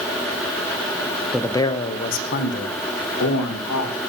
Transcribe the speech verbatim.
where the barrel was plunder, borne off